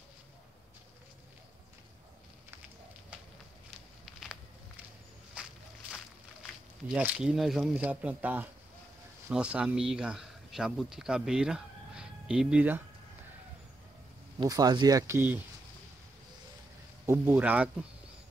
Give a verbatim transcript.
E aqui nós vamos já plantar nossa amiga jabuticabeira híbrida. Vou fazer aqui o buraco